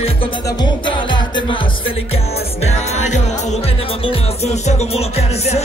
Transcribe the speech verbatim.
kun tätä mukaan lähtemässä. Eli käs nää jo, ollut enemmän mulla sun show kun mulla on kädessä.